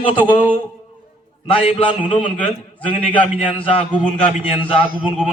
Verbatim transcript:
गथ'खौ नायोब्ला नुनो मोनगोन जोंनि गामिनियानो जा गुबुन गामिनियानो जा गुबुन गुबुन